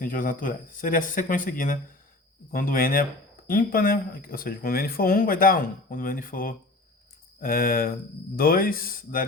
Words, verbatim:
Integrais naturais. Seria essa sequência aqui, né? Quando n é ímpar, né? Ou seja, quando n for um, vai dar um. Quando n for é, dois, daria